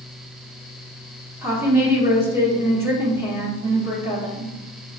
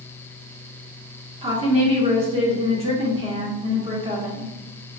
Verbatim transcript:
Coffee may be roasted in a dripping pan in a brick oven.